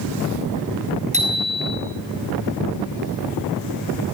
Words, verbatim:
(no speech)